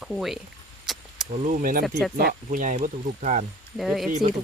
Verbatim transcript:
คุยพอลูกแม่น้ำทิพย์เนาะผู้ใหญ่บ่ทุกๆท่านเด้อ เอฟ ซี